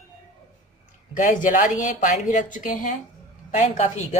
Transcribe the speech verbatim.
Gas जला दिए, pan भी रख चुके हैं। पैन काफ़ी